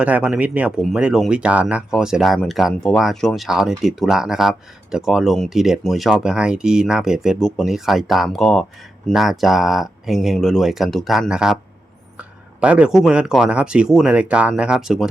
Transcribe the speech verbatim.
ไทยพันธมิตรเนี่ยผมไม่ได้ลงวิจารณ์นะก็เสียดายเหมือนกันเพราะว่าช่วงเช้าในติดธุระนะครับแต่ก็ลงทีเด็ดมวยชอบไปให้ที่หน้าเพจ Facebook วันนี้ใครตามก็น่าจะเฮงๆรวยๆกันทุกท่านนะครับไปอัปเดตคู่มวยกันก่อนนะครับสี่คู่ในรายการนะครับศึก